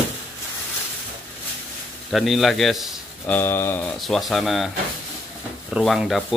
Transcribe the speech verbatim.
Dan inilah guys uh, suasana ruang dapur